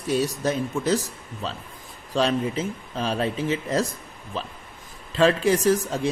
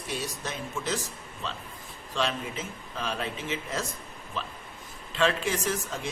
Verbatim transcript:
case the input is one. So I am writing, uh, writing it as one. Third case is again